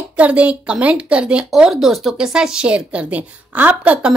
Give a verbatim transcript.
कर दें, कमेंट कर दें और दोस्तों के साथ शेयर कर दें। आपका कमेंट